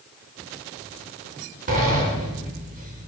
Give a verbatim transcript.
(no speech)